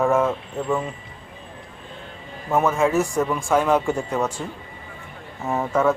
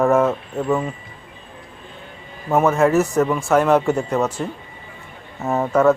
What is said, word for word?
এবং মোহাম্মদ হ্যারিস এবং সাইমাকে দেখতে পাচ্ছি। তারা